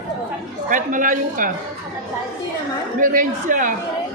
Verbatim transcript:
Kahit malayo ka. Hindi naman. May range siya.